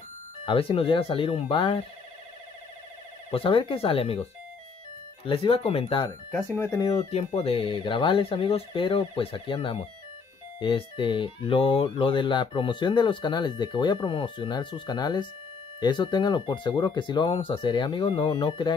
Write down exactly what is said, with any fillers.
A ver si nos llega a salir un bar. Pues a ver qué sale, amigos. Les iba a comentar, casi no he tenido tiempo de grabarles, amigos, pero pues aquí andamos. Este, lo, lo de la promoción de los canales, de que voy a promocionar sus canales, eso ténganlo por seguro que sí lo vamos a hacer, ¿eh, amigos? No, no crean